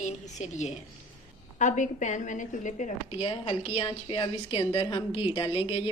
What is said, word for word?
तीन हिस्से लिए हैं। अब एक पैन मैंने चूल्हे पे रख दिया है, हल्की आंच पे। अब इसके अंदर हम घी डालेंगे। ये